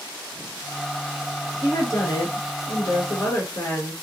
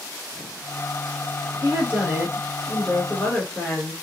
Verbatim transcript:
He had done it, and there was some other friends.